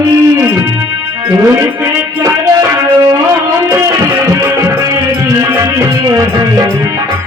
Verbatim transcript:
उनके चरणों में मेरी